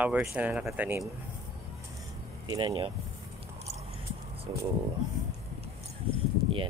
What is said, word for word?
flowers na nakatanim. Tingnan nyo. So yan.